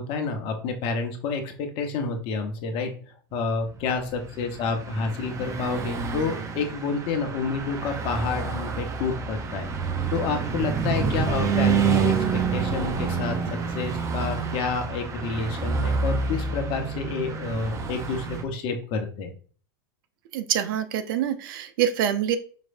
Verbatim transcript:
होता है ना अपने पेरेंट्स को एक्सपेक्टेशन होती है हमसे राइट अ, क्या सक्सेस आप हासिल कर पाओगे तो एक बोलते हैं ना उम्मीदों का पहाड़ हम पे टूट पड़ता है तो आपको लगता है क्या पेरेंट्स की एक्सपेक्टेशन के साथ सक्सेस का क्या एक रिलेशन है और किस प्रकार से ये अ, एक दूसरे को शेप करते हैं? जहाँ कहते हैं ना ये फैमिली